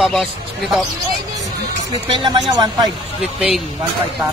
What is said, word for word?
Boss, split up. Split pail naman niya, one five. Split pail, one five.